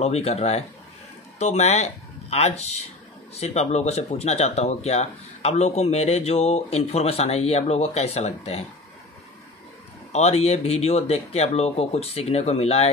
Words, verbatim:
Follow भी कर रहा है। तो मैं आज सिर्फ आप लोगों से पूछना चाहता हूँ, क्या आप लोगों को मेरे जो इन्फॉर्मेशन है ये आप लोगों को कैसा लगते हैं, और ये वीडियो देख के आप लोगों को कुछ सीखने को मिला है